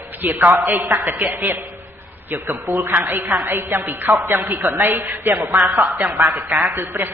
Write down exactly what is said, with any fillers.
chỉ có ấy tắc để kẹt tiệt chiều cầm pul khang ấy khang ấy chẳng bị khóc chẳng bị khẩn ấy chẳng một ba sọ chẳng ba cái cá cứ